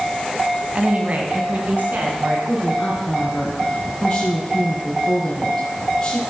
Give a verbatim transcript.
At any rate, it could be said, or it couldn't up, however, as she had feelingly folded it, she